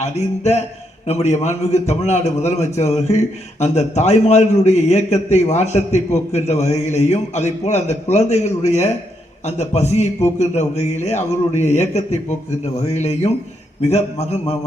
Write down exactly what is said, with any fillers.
அறிந்த நம்முடைய மாண்புமிகு தமிழ்நாடு முதலமைச்சர் அவர்கள் அந்த தாய்மார்களுடைய இயக்கத்தை வாட்டத்தை போக்குகின்ற வகையிலேயும் அதை போல் அந்த குழந்தைகளுடைய அந்த பசியை போக்குகின்ற வகையிலே அவர்களுடைய இயக்கத்தை போக்குகின்ற வகையிலேயும் மிக மக